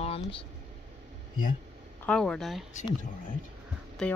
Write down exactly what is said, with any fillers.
Arms. Yeah. How were they? Seems alright.